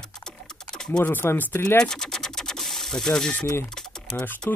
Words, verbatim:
Можем с вами стрелять. Хотя здесь не штуки.